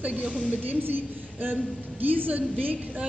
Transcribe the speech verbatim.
Regierung, mit dem Sie ähm, diesen Weg äh